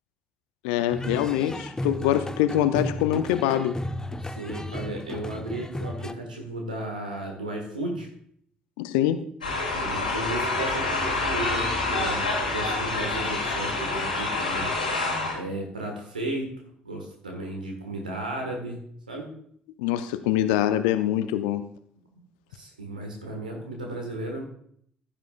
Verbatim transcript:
É, realmente, tô agora fiquei com vontade de comer um kebab. Sim, olha, eu abri aqui o aplicativo da, do iFood. Sim. Deixa eu ver se eu consigo concluir aqui dentro dessas opções que você me falou. É, prato feito, gosto também de comida árabe, sabe? Nossa, comida árabe é muito bom. Sim, mas pra mim a comida brasileira